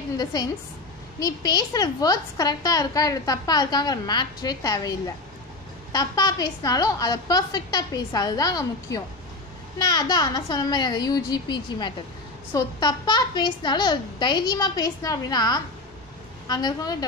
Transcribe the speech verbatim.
in the sense நீ பேசுகிற words கரெக்டாக இருக்கா இல்லை தப்பாக இருக்காங்கிற மேட்ரே தேவையில்லை. தப்பாக பேசினாலும் அதை பர்ஃபெக்டாக பேச, அதுதான் அங்கே முக்கியம். நான் அதான் நான் சொன்ன மாதிரி அந்த யூஜி பிஜி மேட்டர். ஸோ தப்பாக பேசினாலும் தைரியமாக பேசினோம் அப்படின்னா அங்கே இருக்கவங்க